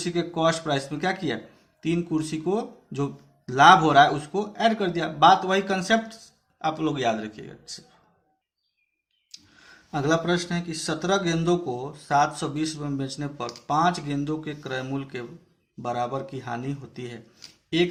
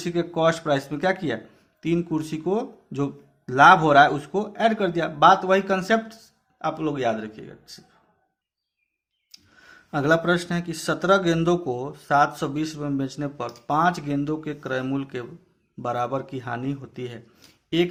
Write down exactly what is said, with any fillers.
कुर्सी के cost price में क्या किया, तीन कुर्सी को जो लाभ हो रहा है उसको ऐड कर दिया। बात वही कंसेप्ट आप लोग याद रखिएगा। अगला प्रश्न है कि सत्रह गेंदों को सात सौ बीस रुपये में बेचने पर पांच गेंदों के क्रय मूल्य के बराबर की हानि होती है। एक